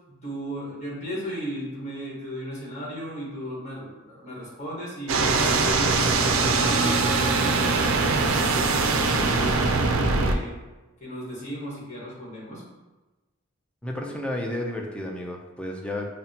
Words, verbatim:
Tú, yo empiezo y tú me te doy un escenario y tú me, me respondes y pues que, que nos decimos y que respondemos. Me parece una idea divertida, amigo. Pues ya